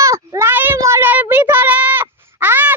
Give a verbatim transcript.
লাইমনের ভিতরে আর